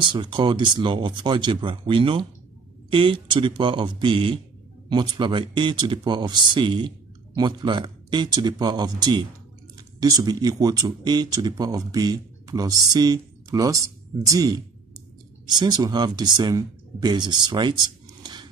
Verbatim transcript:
recall this law of algebra. We know a to the power of b multiplied by a to the power of c multiplied by a to the power of d. This will be equal to a to the power of b plus c plus d. Since we have the same basis, right?